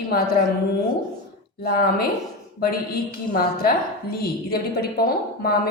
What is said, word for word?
की मात्रा மூ, லாமே बड़ी ई की मात्रा ली. இது எப்படி படிப்போம்? மாமே